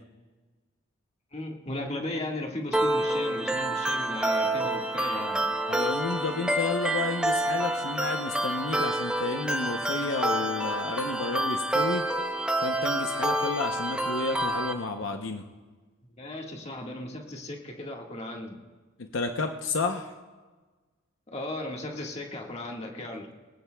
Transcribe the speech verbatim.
مم. والاغلبيه يعني لو في بسكوت بالشاي ولا بسكوت بالشاي بيبقى كده وكفايه يعني. على العموم طب انت يلا بقى انجز حالك عشان انا قاعد مستنيك، عشان فاهمني الملوخية والأرانب قربوا يستوي. فانت انجز حالك يلا عشان ناكل ايه أكلة حلوة مع بعضينا. ماشي يا صاحبي، انا مسافه السكه كده هكون عندي. انت ركبت صح؟ اه انا مسافه السكه هكون عندك، يلا.